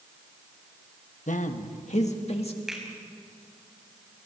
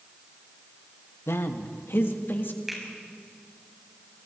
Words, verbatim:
Then his face